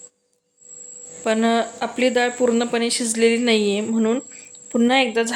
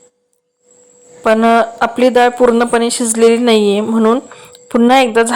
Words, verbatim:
पण आपली डाळ पूर्णपणे शिजलेली नाहीये, म्हणून पुन्हा एकदा